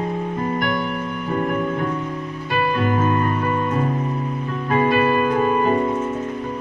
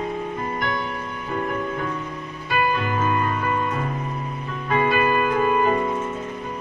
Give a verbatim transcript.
(no speech)